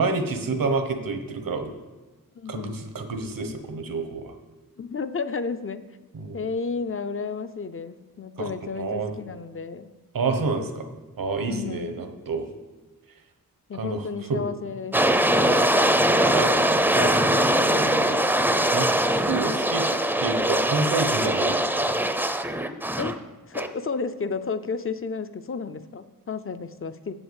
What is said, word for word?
毎日スーパーマーケット行ってるから確実、確実ですよ、この情報は。そうなんですね。えー、いいな、羨ましいです。納あ、豆めちゃめちゃ好きなので。ああ、そうなんですか。ああ、いいっすね、納豆。いや、あの、本当に幸せです。納豆好きっていうか、関西人だからそうですけど、東京出身なんですけど、そうなんですか？関西の人は好き。